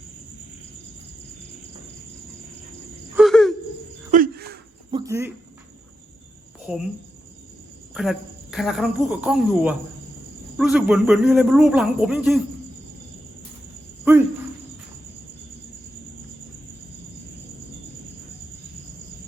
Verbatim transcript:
เฮ้ยเฮ้ยเมื่อกี้ผมขนาดขนาดกำลังพูดกับกล้องอยู่อะรู้สึกเหมือนเหมือนมีอะไรมาลูบหลังผมจริงๆเฮ้ย